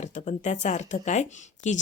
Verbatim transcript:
अर्थ, पण त्याचा अर्थ काय की